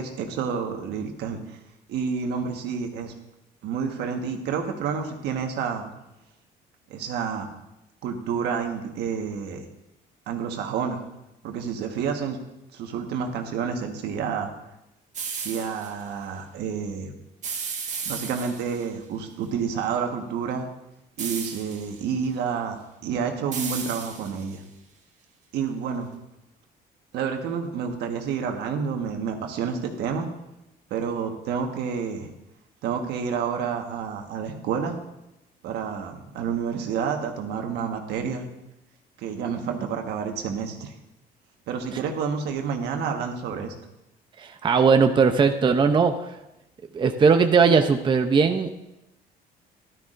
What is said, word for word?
es Éxodo Lirical. Y no, hombre, sí, es muy diferente. Y creo que Trueno sí tiene esa, esa cultura eh, anglosajona. Porque si se fijas en sus últimas canciones, él sí ha, sí ha eh, básicamente us, utilizado la cultura y, se, y, da, y ha hecho un buen trabajo con ella. Y bueno, la verdad es que me, me gustaría seguir hablando, me, me apasiona este tema, pero tengo que, tengo que ir ahora a, a la escuela, para, a la universidad, a tomar una materia que ya me falta para acabar el semestre. Pero si quieres podemos seguir mañana hablando sobre esto. Ah, bueno, perfecto. No, no. Espero que te vaya súper bien